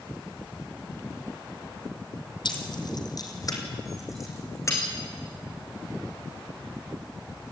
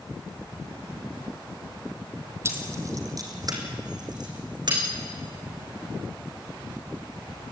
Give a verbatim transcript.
(no speech)